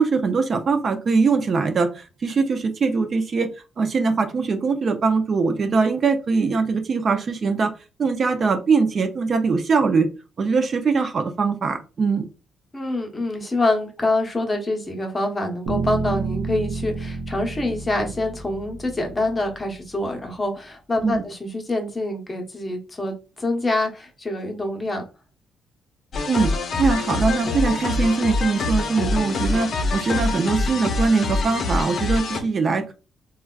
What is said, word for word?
是很多小方法可以用起来的。其实就是借助这些，呃，现代化通讯工具的帮助，我觉得应该可以让这个计划实行得更加地便捷、更加地有效率，我觉得是非常好的方法，嗯。嗯嗯，希望刚刚说的这几个方法能够帮到您，可以去尝试一下，先从最简单的开始做，然后慢慢地嗯。循序渐进，给自己做增加这个运动量。嗯，那好的，那非常开心今天跟你说了这么多，我觉得我学到很多新的观念和方法，我觉得自己以来